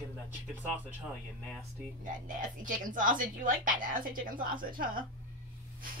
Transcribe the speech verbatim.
Get in that chicken sausage, huh, you nasty? That nasty chicken sausage. You like that nasty chicken sausage, huh?